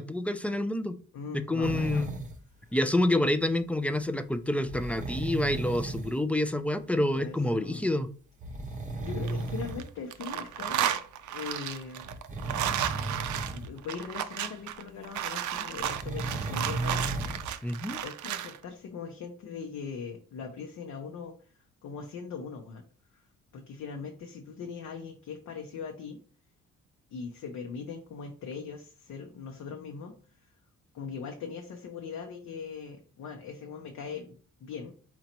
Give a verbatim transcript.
tampoco calza en el mundo. Mm. Es como un... Y asumo que por ahí también como que nacen las culturas alternativas y los subgrupos y esas weas, pero es como brígido. Yo creo que finalmente sí, voy a ir relacionando también con lo que hablamos de uh-huh. Es como aceptarse como gente de que lo aprecien a uno como siendo uno, weón. Porque finalmente si tú tenías a alguien que es parecido a ti y se permiten como entre ellos ser nosotros mismos, como que igual tenía esa seguridad de que, bueno, ese weón me cae bien